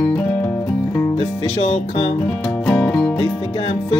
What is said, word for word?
The fish all come, they think I'm food.